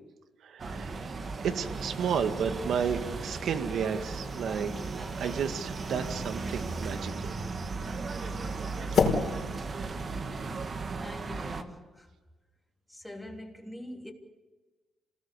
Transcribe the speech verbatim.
It's small, but my skin reacts like I just touched something magical. Serenity